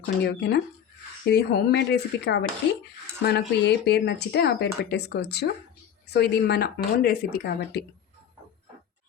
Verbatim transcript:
కొండి ఓకేనా. ఇది హోమ్ మేడ్ రెసిపీ కాబట్టి మనకు ఏ పేరు నచ్చితే ఆ పేరు పెట్టేసుకోవచ్చు. సో ఇది మన ఓన్ రెసిపీ కాబట్టి